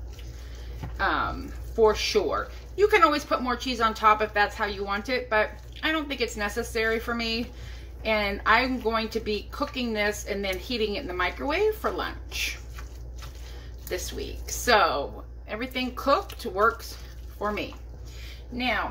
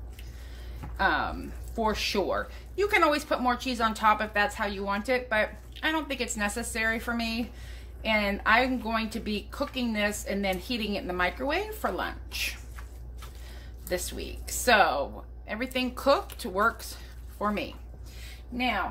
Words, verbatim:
um, for sure. You can always put more cheese on top if that's how you want it, but I don't think it's necessary for me. And I'm going to be cooking this and then heating it in the microwave for lunch this week. So everything cooked works for me. Now,